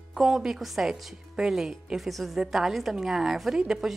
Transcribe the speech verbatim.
Com o bico sete perlê, eu fiz os detalhes da minha árvore, depois